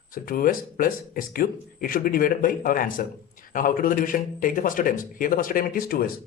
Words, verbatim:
So two s plus s cube, it should be divided by our answer. Now how to do the division? Take the first terms. Here the first term it is two s.